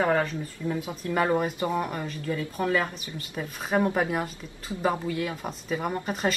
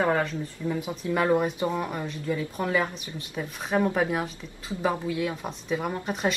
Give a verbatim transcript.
Voilà, je me suis même sentie mal au restaurant, euh, j'ai dû aller prendre l'air parce que je me sentais vraiment pas bien, j'étais toute barbouillée, enfin c'était vraiment très très